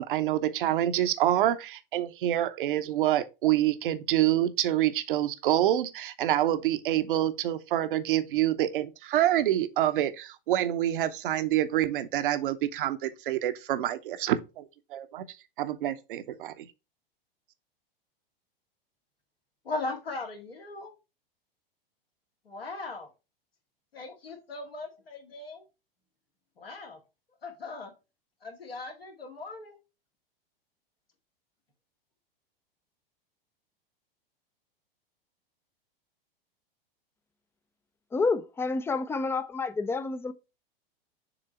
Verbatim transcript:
I know the challenges are, and here is what we can do to reach those goals. And I will be able to further give you the entirety of it when we have signed the agreement that I will be compensated for my gifts. Thank you very much. Have a blessed day, everybody. Well, I'm proud of you. Wow. Thank you so much, Nadine. Wow. Auntie Audrey, good morning. Ooh, having trouble coming off the mic. The devil is a